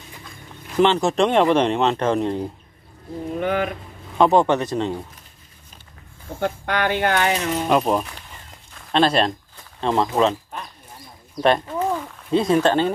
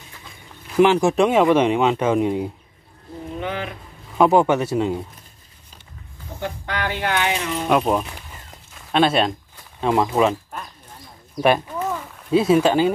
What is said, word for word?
Semangat godhongnya apa to ini? Mangan daun ini. Ular. Apa obat jenenge? Obat pari kae no. Apa? Ana sean. Omah kulon. Tak, entek. Oh. Iki sintek ning